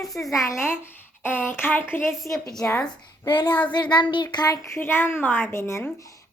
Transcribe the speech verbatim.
Sizlerle e, kar küresi yapacağız. Böyle hazırdan bir kar kürem var benim.